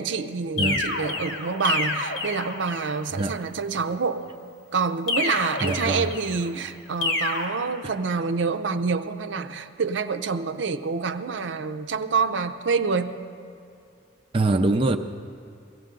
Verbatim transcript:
Chị thì chị ở cùng ông bà mà, nên là ông bà sẵn Dạ. sàng là chăm cháu hộ. Còn không biết là anh Dạ trai em vâng. thì ờ, có phần nào mà nhớ ông bà nhiều không, hay là tự hai vợ chồng có thể cố gắng mà chăm con và thuê người? À, đúng rồi.